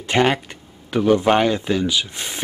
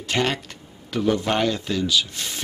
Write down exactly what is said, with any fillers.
attacked the Leviathan's